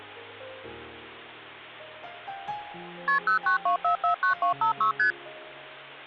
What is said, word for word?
(no speech)